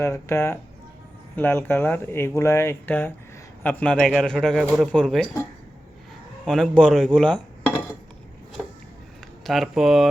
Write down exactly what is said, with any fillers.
একটা লাল কালার, এগুলা একটা আপনার এগারোশো টাকা করে পড়বে, অনেক বড় এগুলা। তারপর